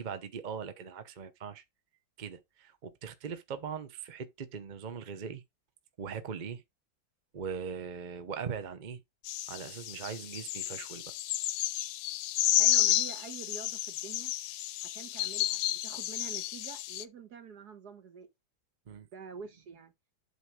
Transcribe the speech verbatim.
دي بعد دي، اه لكن العكس ما ينفعش كده. وبتختلف طبعا في حتة النظام الغذائي، وهاكل ايه و... وابعد عن ايه، على اساس مش عايز جسمي يفشول بقى. ايوه، ما هي اي رياضه في الدنيا عشان تعملها وتاخد منها نتيجه لازم تعمل معاها نظام غذائي، مم. ده وش يعني.